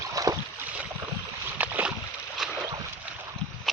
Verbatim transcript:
(no speech)